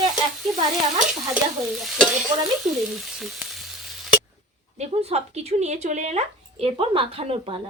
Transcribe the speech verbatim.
একেবারে আমার ভাজা হয়ে গেছে, এরপর আমি তুলে নিচ্ছি। দেখুন সব কিছু নিয়ে চলে এলাম, এরপর মাখানোর পালা।